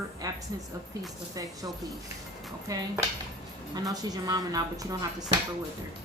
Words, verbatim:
absence of peace affects your peace. Okay? I know she's your mama now, but you don't have to suffer with her.